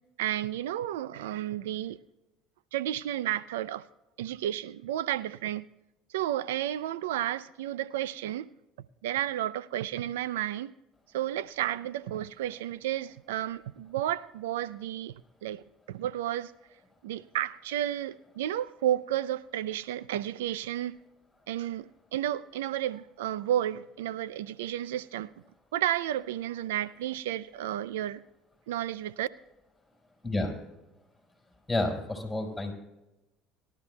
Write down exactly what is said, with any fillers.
and you know um, the traditional method of education. Both are different. So I want to ask you the question. There are a lot of questions in my mind. So let's start with the first question, which is um, what was the like what was the actual you know focus of traditional education in in the in our uh, world, in our education system? What are your opinions on that? Please share uh, your knowledge with us. Yeah, yeah. First of all, thank